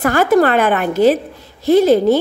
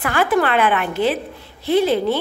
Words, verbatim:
सात माळा रांगेत ही लेणी